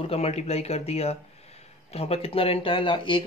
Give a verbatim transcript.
का मल्टीप्लाई कर दिया तो यहाँ पर कितना रेंट आया, एक